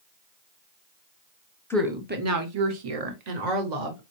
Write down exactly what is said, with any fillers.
True, but now you're here and our love